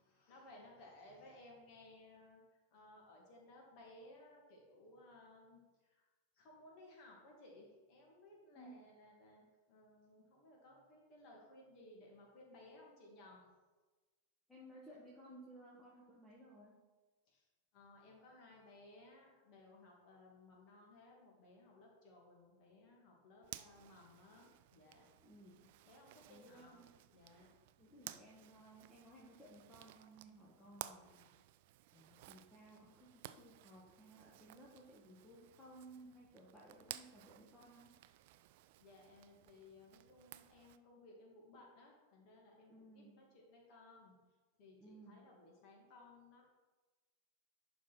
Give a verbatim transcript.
Nó về nó kể với em nghe, ờ, ở trên lớp bé kiểu ờ, không muốn đi học á chị, em không biết Ừ. là là là ờ, không biết là có cái cái lời khuyên gì để mà khuyên bé không chị nhờ. Em nói chuyện với con chưa? Con học lớp mấy rồi? Ờ, em có hai bé đều học ờ, mầm non hết, một bé học lớp chồi, một bé học lớp ờ, mầm á. Dạ, Ừ. bé không thích đi Thế, học. Dạ. thế thì em ờ, em có hay nói chuyện với con, em hay hỏi con là làm sao khi học hay là ở trên lớp có chuyện gì vui không hay kiểu vậy, em hay nói chuyện với con không? Dạ thì ờ, nói chung em công việc em cũng bận á, thành ra là em Ừ. cũng ít nói chuyện với con. Thì Ừ. chị thấy là buổi sáng con nó